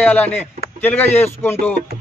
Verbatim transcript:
చేయాలని తెలియజేసుకుంటూ